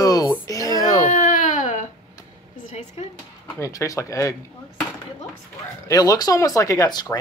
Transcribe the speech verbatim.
Ew. Ew. Uh, does it taste good? I mean, it tastes like egg. It looks, it looks gross. It looks almost like it got scrambled.